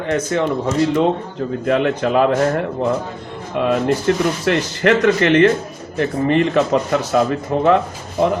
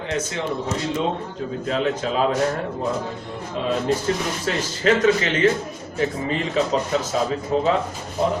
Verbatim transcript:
ऐसे अनुभवी लोग जो विद्यालय चला रहे हैं वह निश्चित रूप से इस क्षेत्र के लिए एक मील का पत्थर साबित होगा और